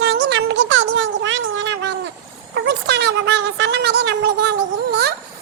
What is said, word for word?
வாங்கி நம்ம கிட்ட அடி வாங்கிடுவான். நீ வேணா பாருங்க இப்போ குடிச்சிட்டானா இப்போ பாருங்க சொன்ன மாதிரியே நம்மளுக்கு தான் அந்த இல்லை